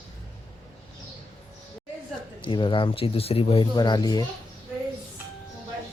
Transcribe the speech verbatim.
ही बघा आमची दुसरी बहीण पण आली आहे.